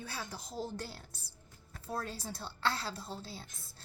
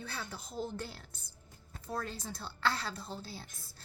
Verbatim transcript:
You have the whole dance. Four days until I have the whole dance.